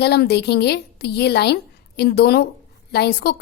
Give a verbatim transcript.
अगर हम देखेंगे तो ये लाइन इन दोनों लाइंस को